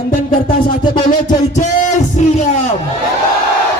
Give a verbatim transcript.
વંદન કરતા સાથે બોલે જય જય શ્રી રામ।